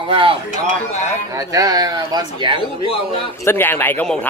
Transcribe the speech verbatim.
Phải không? À, chứ bên dạng biết con đó. Tính gan đầy có một thằng.